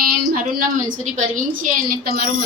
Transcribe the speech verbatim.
મારું નામ મંસૂરી પરવીન છે અને તમારું